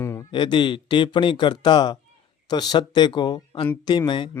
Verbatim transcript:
यदि टिप्पणी करता तो सत्य को अंतिम में